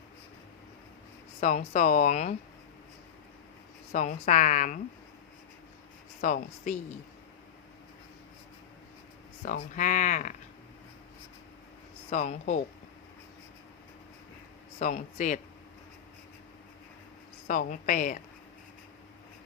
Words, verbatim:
สองสองสองสามสองสี่สองห้าสองหกสองเจ็ดสองแปด